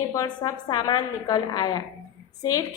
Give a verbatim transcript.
पर सब सामान निकल आया। सेठ